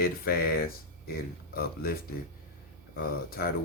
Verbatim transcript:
steadfast and uplifting. Uh, title